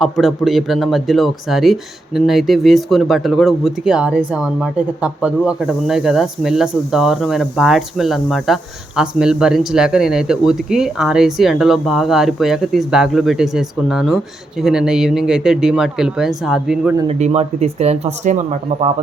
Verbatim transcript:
అప్పుడప్పుడు ఎప్పుడన్నా మధ్యలో ఒకసారి నిన్నైతే వేసుకొని బట్టలు కూడా ఉతికి ఆరేసామన్నమాట. ఇక తప్పదు, అక్కడ ఉన్నాయి కదా స్మెల్, అసలు దారుణమైన బ్యాడ్ స్మెల్ అనమాట. ఆ స్మెల్ భరించలేక నేనైతే ఉతికి ఆరేసి ఎండలో బాగా ఆరిపోయాక తీసి బ్యాగ్లో పెట్టేసేసుకున్నాను. ఇక నిన్న ఈవినింగ్ అయితే డీమార్ట్కి వెళ్ళిపోయాను. సాధ్విని కూడా నిన్న డీమార్ట్కి తీసుకెళ్ళాను. ఫస్ట్ టైం అనమాట మా పాప